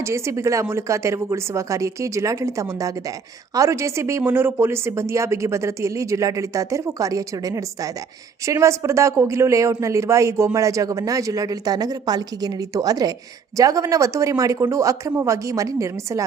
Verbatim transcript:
ಜೆಸಿಬಿಗಳ ಮೂಲಕ ತೆರವುಗೊಳಿಸುವ ಕಾರ್ಯಕ್ಕೆ ಜಿಲ್ಲಾಡಳಿತ ಮುಂದಾಗಿದೆ. ಆರು ಜೆಸಿಬಿ, ಮುನ್ನೂರು ಪೊಲೀಸ್ ಸಿಬ್ಬಂದಿಯ ಬಿಗಿ ಭದ್ರತೆಯಲ್ಲಿ ಜಿಲ್ಲಾಡಳಿತ ತೆರವು ಕಾರ್ಯಾಚರಣೆ ನಡೆಸ್ತಾ ಇದೆ. ಶ್ರೀನಿವಾಸಪುರದ ಕೋಗಿಲು ಲೇಔಟ್ನಲ್ಲಿರುವ ಈ ಗೋಮಾಳ ಜಾಗವನ್ನು ಜಿಲ್ಲಾಡಳಿತ ನಗರ ಪಾಲಿಕೆಗೆ ನೀಡಿತ್ತು. ಆದರೆ ಜಾಗವನ್ನು ಒತ್ತುವರಿ ಮಾಡಿಕೊಂಡು ಅಕ್ರಮವಾಗಿ ಮನೆ ನಿರ್ಮಿಸಲಾಗಿದೆ.